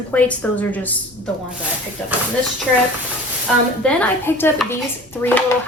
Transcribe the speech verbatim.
plates. Those are just the ones that I picked up on this trip. Um, then I picked up these three little